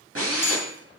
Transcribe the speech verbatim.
(no speech)